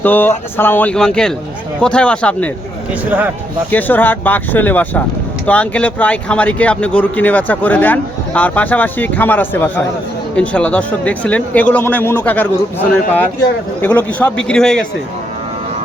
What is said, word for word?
তো আসসালামু আলাইকুম আঙ্কেল, কোথায় বাসা আপনার? কেশরহাট। কেশরহাট বাকশালে বাসা। তো আঙ্কেলে প্রায় খামারিকে আপনি গরু কিনে বেচা করে দেন, আর পাশাপাশি খামার আছে বাসায় ইনশাল্লাহ। দর্শক দেখছিলেন, এগুলো মনে হয় মুনু কাকার গরু, পিছনের পাহাড়, এগুলো কি সব বিক্রি হয়ে গেছে?